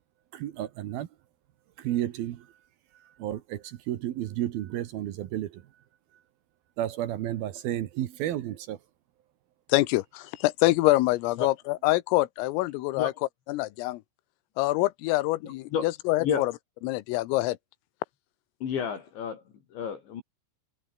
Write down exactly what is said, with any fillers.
cre- uh, and not creating or executing his duty based on his ability. That's what I meant by saying he failed himself. Thank you. Th- thank you very much, Uh, Magog. Uh, I court. I wanted to go to no, I court. Then Ajang. Uh, Rod, yeah, Rod, no, you no, just go ahead yeah, for a minute. Yeah, go ahead. yeah. Uh, uh,